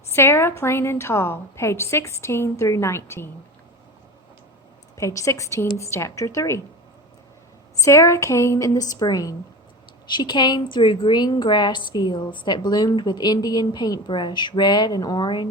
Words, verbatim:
Sarah Plain and Tall, page sixteen through nineteen. Page sixteen is chapter three. Sarah came in the spring. She came through green grass fields that bloomed with Indian paintbrush, red and orange